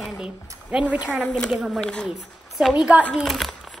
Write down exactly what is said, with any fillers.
candy. In return, I'm gonna give him one of these. So we got these